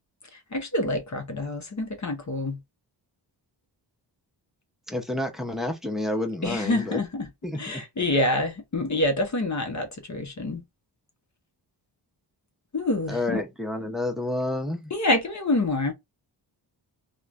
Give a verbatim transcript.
I actually like crocodiles. I think they're kind of cool. If they're not coming after me, I wouldn't mind, but Yeah, m- yeah, definitely not in that situation. Ooh, all right, do you want another one? yeah, give me one more.